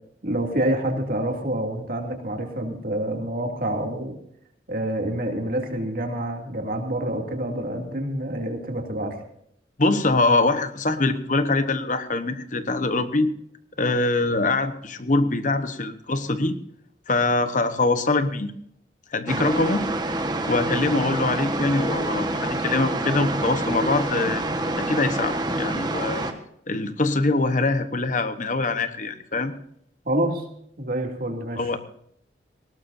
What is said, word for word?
لو في أي حد تعرفه أو أنت عندك معرفة بمواقع أو آه، إيميل- إيميلات للجامعة، جامعات بره أو كده أقدر أقدم، آه، يا ريت تبقى تبعتلي. بص، هو واحد صاحبي اللي كنت بقولك عليه ده اللي راح منحة الاتحاد الأوروبي، آه قعد شهور بيدعبس في القصة دي، فخوصلك بيه. هديك رقمه وهكلمه أقول له عليك يعني، وخليه يكلمك وكده وتتواصلوا مع بعض. آه أكيد هيساعدك يعني. هو القصة دي هو هراها كلها من أول عن آخر يعني، فاهم؟ خلاص زي الفل، ماشي. هو